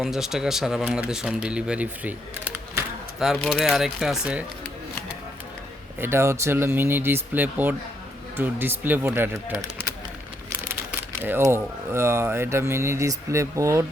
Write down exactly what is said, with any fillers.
পঞ্চাশ টাকা, সারা Bangladesh home delivery free. তারপরে আরেকটা আছে, এটা হচ্ছে হলো mini display port two display port adapter. ও এটা মিনি ডিসপ্লে পোর্ট